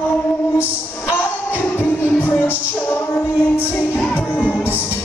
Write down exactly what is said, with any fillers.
I could be Prince Charming and take a bruise.